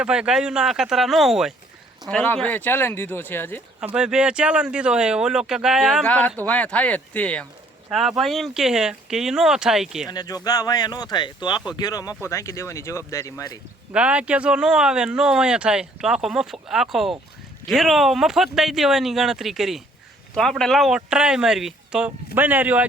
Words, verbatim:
ભાઈ ગાયુંના આ ખતરા ન હોય ભાઈ ચેલેન્જ દીધો છે આજે ભાઈ બે ચેલેન્જ દીધો છે ઓલો કે ગાય આમ તો વાયા થાય જ તે એમ હા ભાઈ એમ કે હે કે ઈ નો થાય કે અને જો ગા વાયા નો થાય તો આખો ઘેરો મફત આંકી દેવાની જવાબદારી મારી ગા કે જો નો આવે નો વાયા થાય તો આખો મફત આખો ઘેરો મફત દઈ દેવાની ગણતરી કરી તો આપણે લાવો ટ્રાય મારવી તો બને રહ્યો